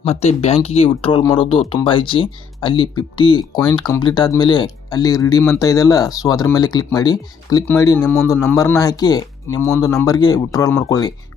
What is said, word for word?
ಮತ್ತು ಬ್ಯಾಂಕಿಗೆ ವಿತ್ಡ್ರಾಲ್ ಮಾಡೋದು ತುಂಬ ಈಜಿ. ಅಲ್ಲಿ ಫಿಫ್ಟಿ ಕಾಯಿನ್ ಕಂಪ್ಲೀಟ್ ಆದಮೇಲೆ ಅಲ್ಲಿ ರಿಡೀಮ್ ಅಂತ ಇದೆಯಲ್ಲ, ಸೊ ಅದ್ರ ಮೇಲೆ ಕ್ಲಿಕ್ ಮಾಡಿ ಕ್ಲಿಕ್ ಮಾಡಿ ನಿಮ್ಮೊಂದು ನಂಬರ್ನ ಹಾಕಿ ನಿಮ್ಮೊಂದು ನಂಬರ್ಗೆ ವಿತ್ಡ್ರಾಲ್ ಮಾಡ್ಕೊಳ್ಳಿ.